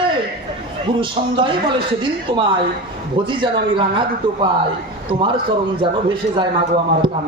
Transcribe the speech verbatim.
গুরু সঞ্জয় বলে সেদিন তোমায় ভজি যেন আমি রাঙা দুটো পাই, তোমার চরণ যেন ভেসে যায় মাগো আমার কান।